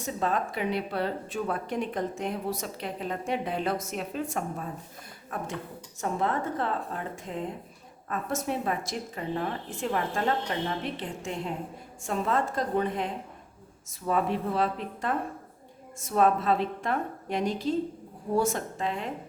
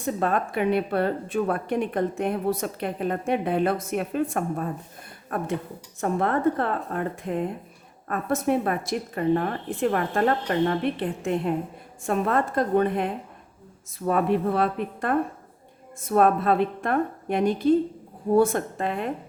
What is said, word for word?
से बात करने पर जो वाक्य निकलते हैं वो सब क्या कहलाते हैं? डायलॉग्स या फिर संवाद। अब देखो, संवाद का अर्थ है आपस में बातचीत करना, इसे वार्तालाप करना भी कहते हैं। संवाद का गुण है स्वाभिभाविकता, स्वाभाविकता यानी कि हो सकता है,